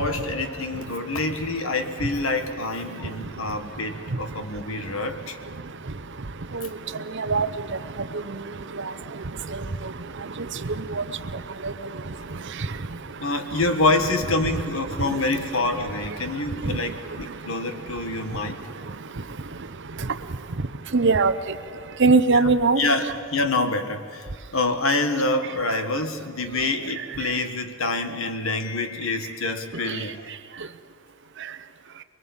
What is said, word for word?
Watched anything good lately? I feel like I'm in a bit of a movie rut. Oh, tell me about it. I have been meaning to ask you the same thing. I just rewatched the other things. Uh, your voice is coming uh, from very far away. Can you uh, like be closer to your mic? Yeah, okay. Can you hear me now? Yeah, yeah, now better. Oh, I love Rivals. The way it plays with time and language is just brilliant.